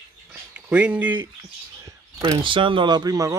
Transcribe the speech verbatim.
Quindi, pensando alla prima cosa,